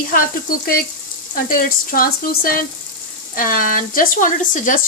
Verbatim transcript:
We have to cook it until it's translucent, and just wanted to suggest